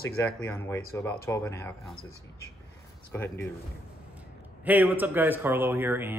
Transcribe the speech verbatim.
exactly on weight, so about twelve and a half ounces each. Let's go ahead and do the review. Hey, what's up guys, Carlo here, and